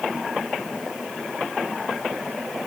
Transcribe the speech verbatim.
(no speech)